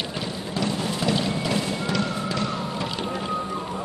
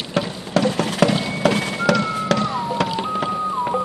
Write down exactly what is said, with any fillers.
(no speech)